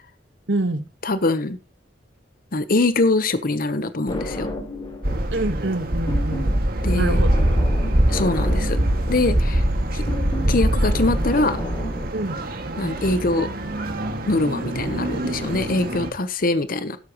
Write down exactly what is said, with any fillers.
うん。多分、あの営業職になるんだと思うんですよ。うんうんうんうん。なるほで、ど。そうなんです。で、ひ契約が決まったら、うん。あの営業ノルマみたいになるんでしょうね。営業達成みたいな。